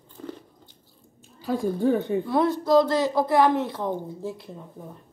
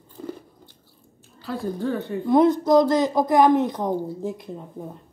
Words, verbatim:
Casi dura, sì. Musco de... Ok, amico, de che la